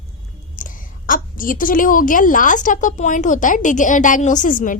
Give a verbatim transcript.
अब ये तो चलिए हो गया। लास्ट आपका पॉइंट होता है डायग्नोसिस में।